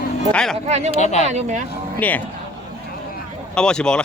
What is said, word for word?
ขายหรอราคายังว่าอยู่ไหมเนี่ยเอาบอสิบอก